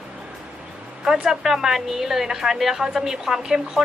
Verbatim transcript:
ก็จะประมาณนี้เลยนะคะเนื้อเขาจะมีความเข้มข้น